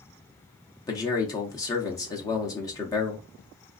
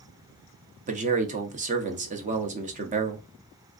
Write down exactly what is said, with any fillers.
But Jerry told the servants as well as Mister Barrel.